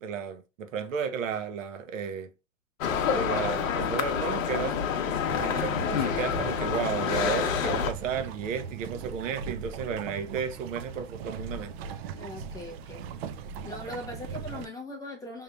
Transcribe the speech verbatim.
de la, de, por ejemplo, de que la, la, eh, de la persona económica, ¿no? Se queda como que, wow, ¿qué va a pasar? Y este, y qué pasó con este, y entonces, bueno, ahí te sumerges profundamente. Ok, ok. No, lo que pasa es que por lo menos Juego de Tronos,